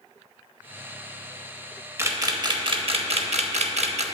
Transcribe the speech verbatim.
(no speech)